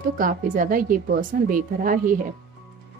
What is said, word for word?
तो काफी ज्यादा ये पर्सन बेकरार ही है।